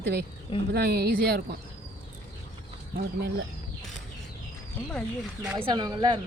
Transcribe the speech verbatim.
வை இப்போ தான் ஈஸியாக இருக்கும் அவருக்கு மேலே ரொம்ப நிறைய இருக்குல்ல வயசானவங்கள்ல